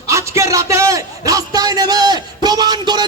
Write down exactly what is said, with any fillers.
আজকের রাতে রাস্তায় নেমে প্রমাণ করে